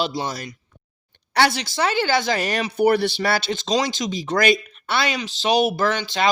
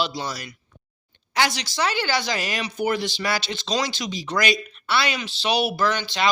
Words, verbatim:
Bloodline. As excited as I am for this match, it's going to be great. I am so burnt out.